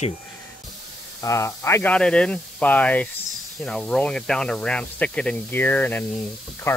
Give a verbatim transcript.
do. Uh, I got it in by, you know, rolling it down the ramp, stick it in gear, and then car